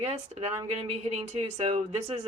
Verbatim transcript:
Then I'm going to be hitting two, so this is